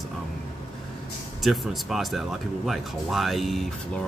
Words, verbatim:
um, different spots that a lot of people like: Hawaii, Florida.